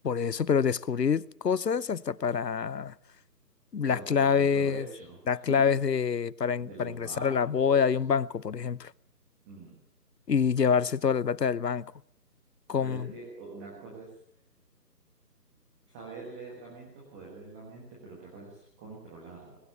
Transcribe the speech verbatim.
Por eso, pero descubrir cosas hasta para las claves, las claves de, para, in- para ingresar a la bóveda de un banco, por ejemplo, y llevarse toda la plata del banco. Con,